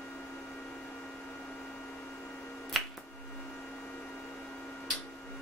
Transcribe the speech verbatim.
(no speech)